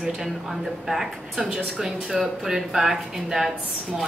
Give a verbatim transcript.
written on the back, so I'm just going to put it back in that small